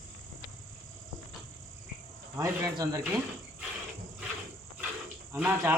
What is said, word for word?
Hi friends అందరికీ. అన్న చాలా